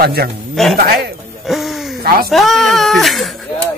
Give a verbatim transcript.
panjang minta kaos pasti yang gede.